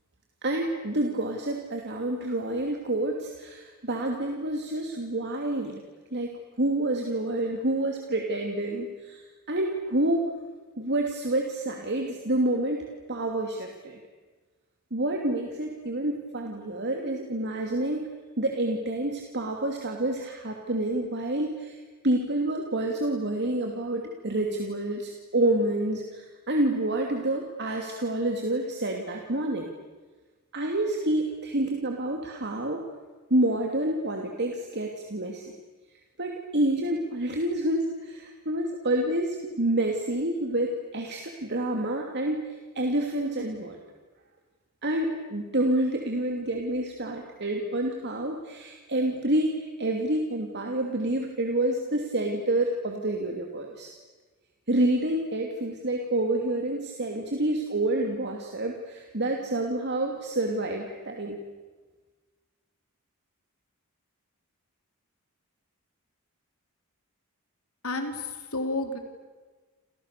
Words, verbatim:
And the gossip around royal courts back then was just wild. Like, who was loyal, who was pretending, and who would switch sides the moment power shifted. What makes it even funnier is imagining the intense power struggles happening while people were also worrying about rituals, omens, and what the astrologer said that morning. I just keep thinking about how modern politics gets messy. But ancient politics was, was always messy with extra drama and elephants involved. And don't even get me started on how every every empire believed it was the center of the universe. Reading it feels like overhearing centuries old gossip that somehow survived time. I'm so